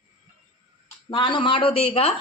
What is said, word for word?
ನಾನು ಮಾಡೋದೀಗ